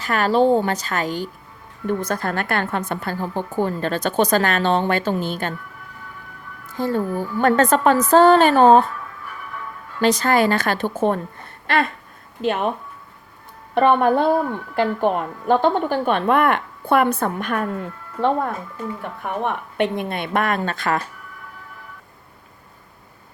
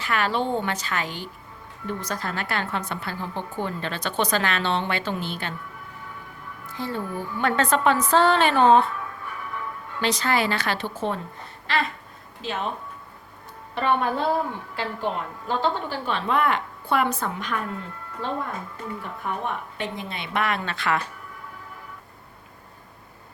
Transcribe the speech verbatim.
ทาโร่มาใช้ดูสถานการณ์ความสัมพันธ์ของพวกคุณเดี๋ยวเราจะโฆษณาน้องไว้ตรงนี้กันให้รู้เหมือนเป็นสปอนเซอร์เลยเนาะไม่ใช่นะคะทุกคนอ่ะเดี๋ยวเรามาเริ่มกันก่อนเราต้องมาดูกันก่อนว่าความสัมพันธ์ระหว่างคุณกับเขาอ่ะเป็นยังไงบ้างนะคะ